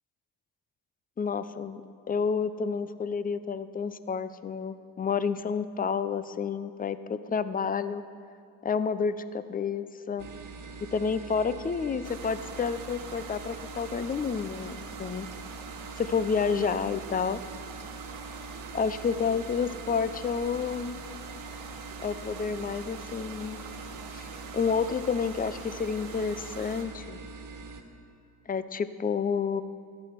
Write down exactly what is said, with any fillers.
Nossa, eu também escolheria o teletransporte, né, eu moro em São Paulo, assim, pra ir para o trabalho é uma dor de cabeça, e também fora que você pode se teletransportar pra qualquer lugar do mundo, né, então, se for viajar e tal acho que o teletransporte é o é o poder mais, assim um outro também que eu acho que seria interessante é tipo